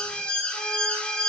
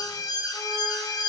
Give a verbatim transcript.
(no speech)